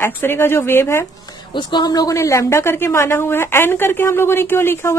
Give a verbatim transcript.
x ray का जो wave है उसको हम लोगों ने लैम्डा करके माना हुआ है, एन करके हम लोगों ने क्यों लिखा हुआ है